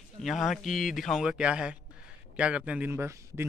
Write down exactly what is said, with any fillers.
यहाँ की दिखाऊंगा क्या है, क्या करते हैं दिन भर दिन